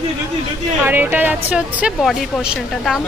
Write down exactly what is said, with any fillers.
আর এটা যাচ্ছে হচ্ছে বডি পোর্শনটা। দাম